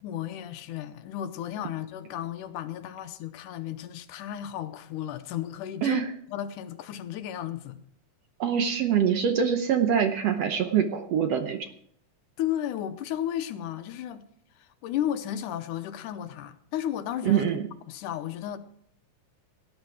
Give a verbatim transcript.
我也是哎，就我昨天晚上就刚又把那个《大话西游》看了一遍，真的是太好哭了，怎么可以这么多的片子哭成这个样子？哦，是吗？你是就是现在看还是会哭的那种？对，我不知道为什么，就是我因为我很小的时候就看过它，但是我当时觉得很嗯嗯，搞笑，我觉得